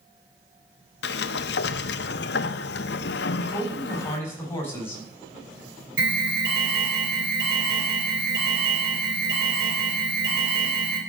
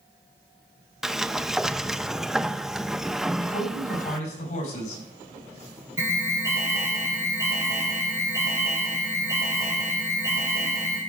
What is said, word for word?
Harness the horses.